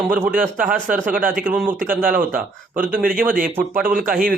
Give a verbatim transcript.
शंभर फुटी रस्ता हा सरसकट अतिक्रमण मुक्त करण्यात आला होता, परंतु मिरजेमध्ये फुटपाथवरील काही